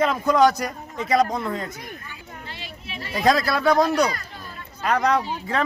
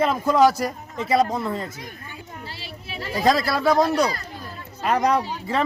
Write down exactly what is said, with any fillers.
Club খোলা আছে, এই ক্লাব বন্ধ হয়ে আছে, এখানে ক্লাবটা বন্ধ। আর বা গ্রাম